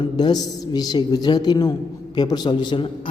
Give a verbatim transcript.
દસ વિષય ગુજરાતીનું paper solution